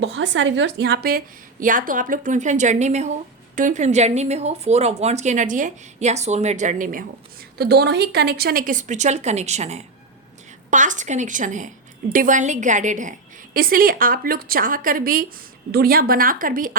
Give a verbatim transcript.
बहुत सारे व्यूअर्स यहाँ पे या तो आप लोग ट्विन फ्लेम जर्नी में हो ट्विन फ्लेम जर्नी में हो, फोर ऑफ वॉन्ड्स की एनर्जी है, या सोलमेट जर्नी में हो। तो दोनों ही कनेक्शन एक स्पिरिचुअल कनेक्शन है, पास्ट कनेक्शन है, डिवाइनली गाइडेड है। इसलिए आप लोग चाह कर भी, दुनिया बना कर भी